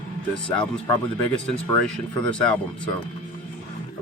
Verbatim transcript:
this album's probably the biggest inspiration for this album. So